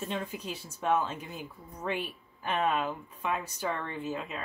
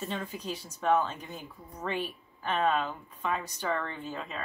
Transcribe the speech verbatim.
the notifications bell and give me a great uh, five-star review here.